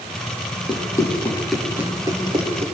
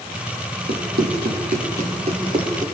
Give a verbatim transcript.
(no speech)